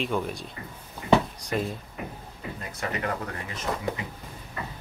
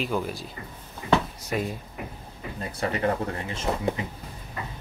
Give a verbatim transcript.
ठीक हो गया जी, सही है। नेक्स्ट आर्टिकल आपको दिखाएंगे शॉपिंग पिन।